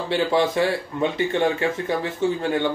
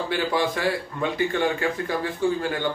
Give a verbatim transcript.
मेरे पास है multi colour capsicum, इसको भी मैंने